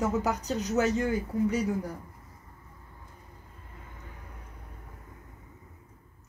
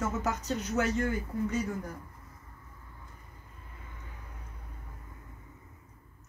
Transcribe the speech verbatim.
d'en repartir joyeux et comblé d'honneur.